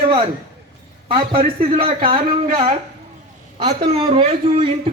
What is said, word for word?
వారు ఆ పరిస్థితిలో కారణంగా అతను రోజు ఇంటి